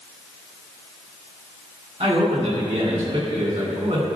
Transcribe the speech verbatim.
I opened it again as quickly as I could.